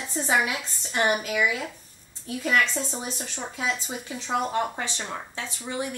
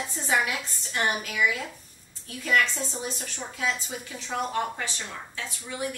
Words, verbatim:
This is our next um, area. You can access a list of shortcuts with Control Alt question mark. That's really the